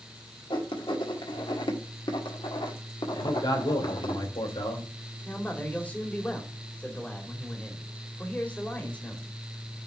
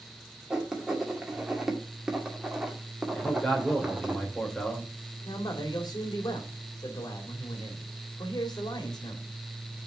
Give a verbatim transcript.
I hope God will help you, my poor fellow. Now, Mother, you'll soon be well, said the lad when he went in. For here's the lion's milk.